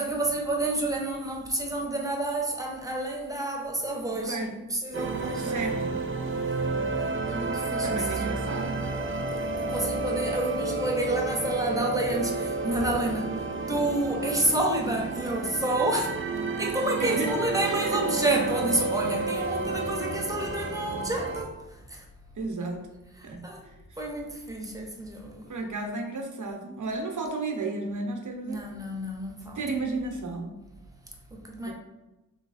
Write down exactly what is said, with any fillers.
que vocês podem jogar, não, não precisam de nada além da vossa voz. Sim. Não precisam de... Sim. É muito difícil. É vocês podem... Eu me expliquei lá na sala de aula e antes, Madalena, tu és sólida? E eu sou. E como é que é sólida e mais objeto? Ela disse, olha, tem um monte de coisa que é sólida e não é objeto. Exato. Foi muito fixe esse jogo. Por acaso é engraçado. Olha, não faltam ideias, não é? Nós temos de não, não, não, não falta. Ter imaginação. O que mais...